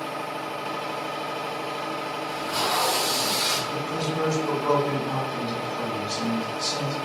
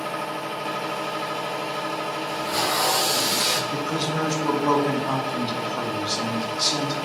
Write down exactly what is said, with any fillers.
The prisoners were broken up into parties near the center.